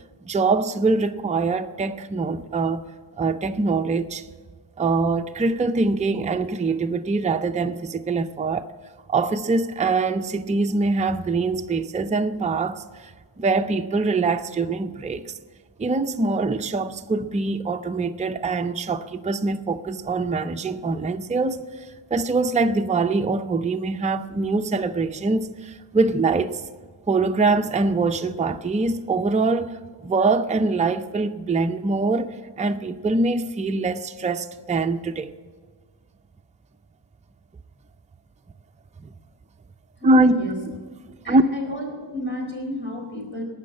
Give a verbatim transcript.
Jobs will require tech, no, uh, uh, tech knowledge, uh, critical thinking, and creativity rather than physical effort. Offices and cities may have green spaces and parks where people relax during breaks. Even small shops could be automated, and shopkeepers may focus on managing online sales. Festivals like Diwali or Holi may have new celebrations with lights, holograms, and virtual parties. Overall, work and life will blend more, and people may feel less stressed than today. Ah, yes. And I also imagine how people